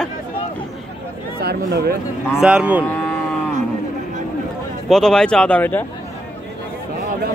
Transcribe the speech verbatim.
চার মণ হবে। চার মণ। কত ভাই চা দাম এটা?